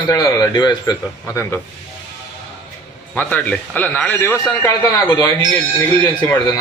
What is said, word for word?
ಅಂತ ಹೇಳಲ್ಲ ಡಿವೈಸ್ ಪೇತ ಮತ್ತೆಂತ ಮಾತಾಡ್ಲಿ ಅಲ್ಲ ನಾಳೆ ದೇವಸ್ಥಾನ ಕಳ್ತನ ಆಗೋದು ಹಿಂಗೆ ನೆಗ್ಲಿಜೆನ್ಸಿ ಮಾಡಿದೆ